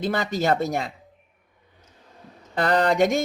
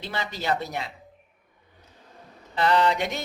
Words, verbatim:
dimati H P-nya. Uh, jadi